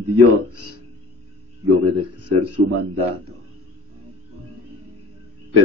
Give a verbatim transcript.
Dios y obedecer su mandato.